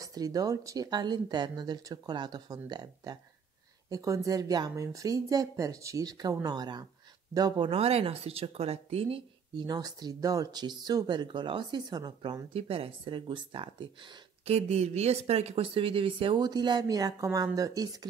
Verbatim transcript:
nostri dolci all'interno del cioccolato fondente e conserviamo in freezer per circa un'ora. Dopo un'ora i nostri cioccolatini, i nostri dolci super golosi sono pronti per essere gustati. Che dirvi, io spero che questo video vi sia utile, mi raccomando iscrivetevi